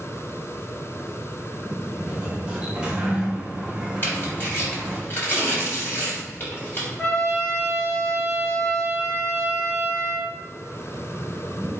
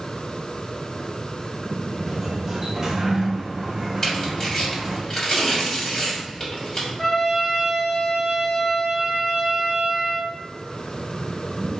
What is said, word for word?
(no speech)